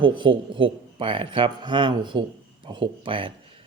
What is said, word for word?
หกหกหกแปดครับห้าหกหกหกแปด